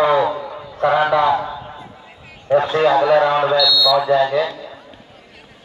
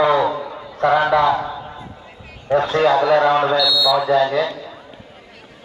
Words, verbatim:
Saranda F C अगले round में पहुंच जाएंगे।